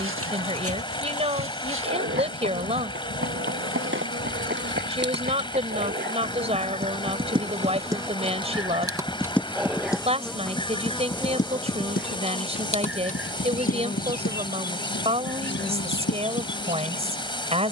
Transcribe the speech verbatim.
in her ear. You know, you can't live here alone. She was not good enough, not desirable enough to be the wife of the man she loved. Last night, did you think me a poltroon to vanish as I did? It was the impulse of a moment. Following is the scale of points